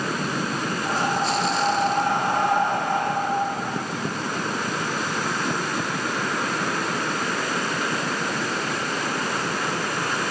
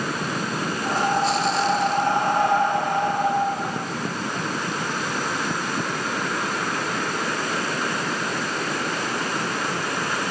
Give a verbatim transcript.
(no speech)